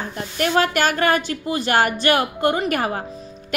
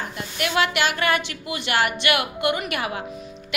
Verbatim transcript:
तेव्हा त्या ग्रहाची पूजा जप करून घ्यावा.